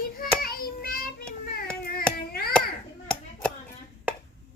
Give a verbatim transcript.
พี่พ่อไอ้แม่ไปมานะนะไปมาแม่ก่อนนะ